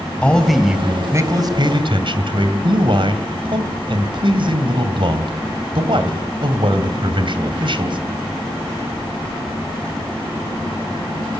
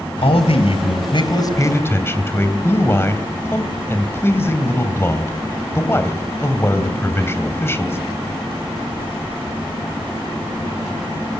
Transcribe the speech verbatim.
All the evening Nicholas paid attention to a blue-eyed, plump, and pleasing little blonde, the wife of one of the provincial officials.